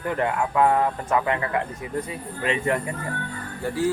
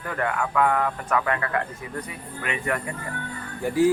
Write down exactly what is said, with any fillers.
Itu udah apa pencapaian kakak di situ sih? Boleh dijelaskan nggak? Jadi